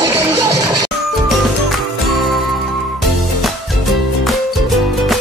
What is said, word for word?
(no speech)